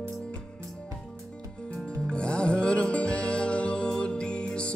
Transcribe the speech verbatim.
I heard a